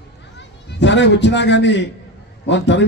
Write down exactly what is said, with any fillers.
సరే వచ్చినా కానీ వాళ్ళు